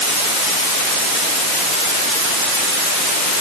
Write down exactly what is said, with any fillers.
(no speech)